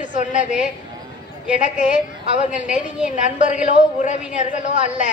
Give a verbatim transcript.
சொன்னது எனக்கு அவங்க நெருங்கிய நண்பர்களோ உறவினர்களோ அல்ல.